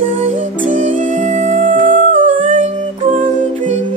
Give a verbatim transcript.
Đây